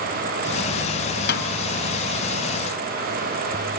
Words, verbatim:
(no speech)